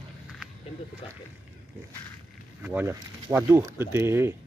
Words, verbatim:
Buahnya. Waduh, gede.